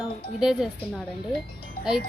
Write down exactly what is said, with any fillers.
ఇదే చేస్తున్నాడండి. అయితే